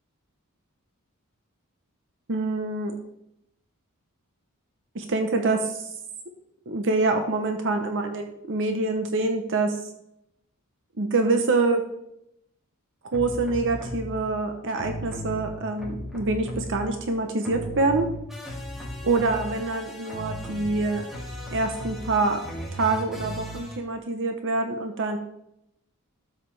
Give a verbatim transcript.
Hm, ich denke, dass wir ja auch momentan immer in den Medien sehen, dass gewisse große negative Ereignisse, ähm, wenig bis gar nicht thematisiert werden. Oder wenn dann nur die ersten paar Tage oder Wochen thematisiert werden und dann